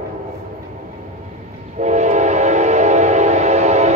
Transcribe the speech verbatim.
(no speech)